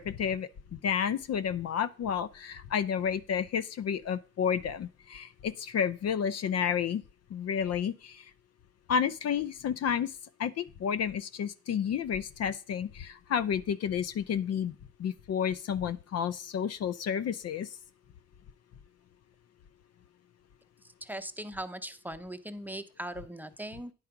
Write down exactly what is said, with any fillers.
interpretive dance with a mop while I narrate the history of boredom. It's revolutionary, really. Honestly, sometimes I think boredom is just the universe testing how ridiculous we can be before someone calls social services. Testing how much fun we can make out of nothing.